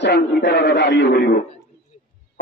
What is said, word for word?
ইতারা দাঁড়িয়ে বলিব।